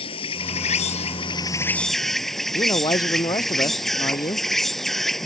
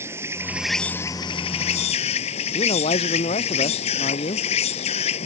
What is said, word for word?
You're no wiser than the rest of us, are you?